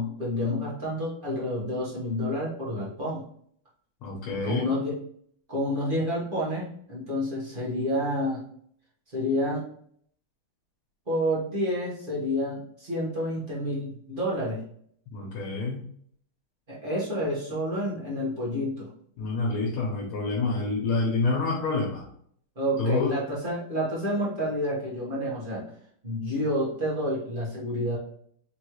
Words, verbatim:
vendríamos gastando alrededor de doce mil dólares por galpón. Ok. Con unos, die- con unos diez galpones, entonces sería, serían por diez serían ciento veinte mil dólares. Ok. E- Eso es solo en, en el pollito. Bueno, listo, no hay problema. El, lo del dinero no es problema. Ok, la Tú, tasa, la tasa de mortalidad que yo manejo, o sea, yo te doy la seguridad